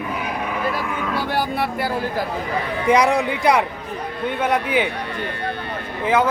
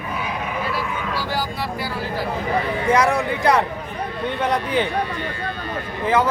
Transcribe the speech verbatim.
এটা দুধ হবে আপনার তেরো লিটার তেরো লিটার দুই বেলা দিয়ে এই